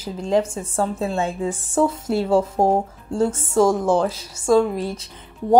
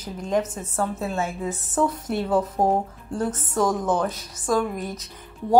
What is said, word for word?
should be left with something like this. So flavorful, looks so lush, so rich. One